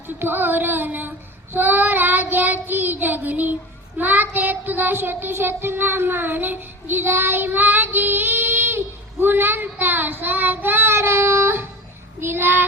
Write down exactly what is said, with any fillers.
थोरला स्वराज्याची जगली माते तुझा शत शत नामाने जिजाई माझी गुणंता सागर दिला